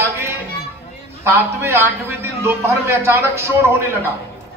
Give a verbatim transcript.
आगे सातवें आठवें दिन दोपहर में अचानक शोर होने लगा।